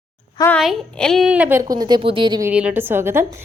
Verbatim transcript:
Hi, എല്ലാ പേർക്കും ഇന്നത്തെ പുതിയൊരു വീഡിയോയിലോട്ട് സ്വാഗതം.